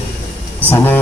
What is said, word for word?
sama